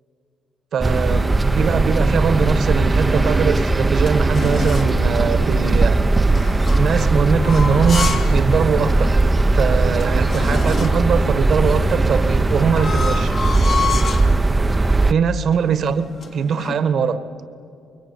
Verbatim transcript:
فدي بقى بيبقى فيها برضه نفس الحته بتاعت الاستراتيجيه، ان احنا مثلا بيبقى في ناس مهمتهم ان هم بيتضربوا اكتر، فيعني الحياه بتاعتهم اكبر فبيتضربوا اكتر فبيبقوا هم اللي في الوش. في ناس هم اللي بيساعدوك يدوك حياه من ورا.